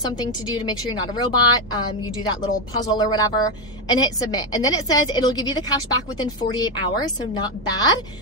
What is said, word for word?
something to do to make sure you're not a robot. Um, you do that little puzzle or whatever and hit submit. And then it says it'll give you the cash back within forty-eight hours, so not bad.